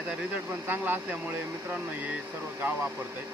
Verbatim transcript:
त्याचा रिझल्ट पण चांगला असल्यामुळे मित्रांनो हे सर्व गाव वापरतंय.